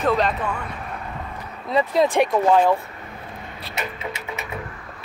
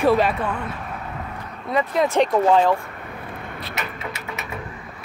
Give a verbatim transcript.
Go back on. And that's gonna take a while.